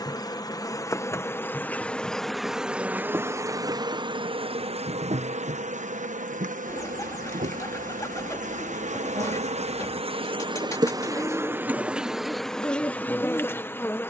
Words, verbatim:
(no speech)